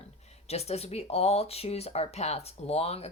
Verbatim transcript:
Just as we all choose our paths long